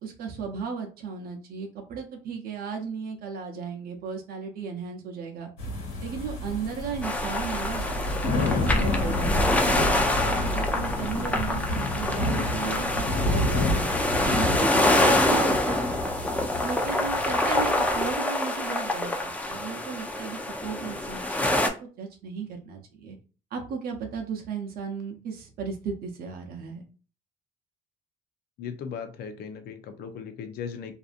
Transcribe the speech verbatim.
उसका स्वभाव अच्छा होना चाहिए। कपड़े तो ठीक है, आज नहीं है कल आ जाएँगे, पर्सनैलिटी एनहांस हो जाएगा। लेकिन जो अंदर का इंसान है ना, वो अच्छा होना चाहिए। जैसे मैं कहूँगी ना कि अगर मेरे को कहते हैं ना कपड़ों से मुझे बहुत डर लगता है। मेरे को लगता है कि कपड़ों पे इंसान को जज नहीं करना चाहिए। आपको क्या पता दूसरा इंसान किस परिस्थिति से आ रहा है? ये तो बात है कहीं न कहीं कपड़ों को लेके जज नहीं